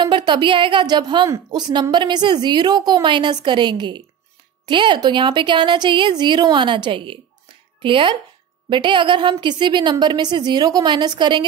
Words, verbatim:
Number तभी आएगा जब हम उस नंबर में से जीरो को माइनस करेंगे। क्लियर? तो यहाँ पे क्या आना चाहिए? जीरो आना चाहिए। क्लियर बेटे? अगर हम किसी भी नंबर में से जीरो को माइनस करेंगे